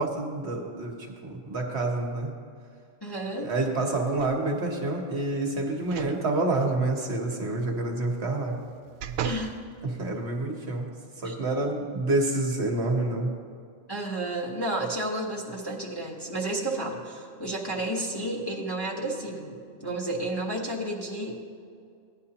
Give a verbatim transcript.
porta do, do, tipo, da casa, né? Aham. Aí passava um lago bem pertinho e sempre de manhã ele tava lá, de manhã cedo, assim, o jacarezinho ficava lá. Era bem bonitinho. Só que não era desses enormes, não. Aham. Não, tinha alguns bas- bastante grandes. Mas é isso que eu falo. O jacaré em si, ele não é agressivo. Vamos dizer, ele não vai te agredir